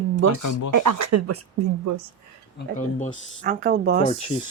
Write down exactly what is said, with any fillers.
Boss? Uncle Boss. Ay, Uncle Boss. Big Boss. Uncle Boss. Uncle Boss. Four cheese.